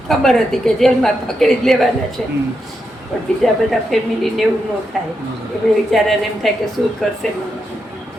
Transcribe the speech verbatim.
ખબર હતી કે જેલમાં પકડી જ લેવાના છે, પણ બીજા બધા ફેમિલીને એવું ન થાય. એ વિચારાને એમ થાય કે શું કરશે.